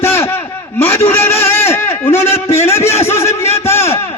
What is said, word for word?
था, माधुदादा है, उन्होंने पहले भी आश्वासन दिया था